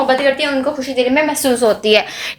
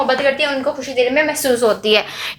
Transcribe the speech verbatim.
मोहब्बत करती है उनको खुशी देने में महसूस होती है।